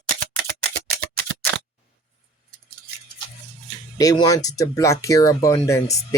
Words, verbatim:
They wanted to block your abundance.